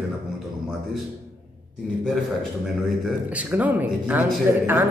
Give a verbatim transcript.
να πούμε το όνομά της, την υπέρ ευχαριστούμε εννοείται. Συγγνώμη, αν, αν